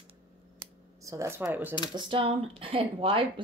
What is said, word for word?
So that's why it was in with the stone, and why